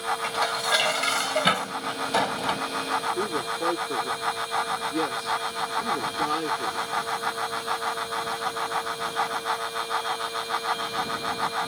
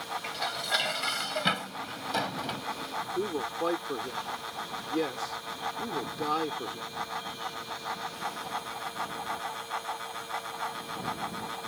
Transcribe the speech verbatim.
We will fight for him. Yes, we will die for him.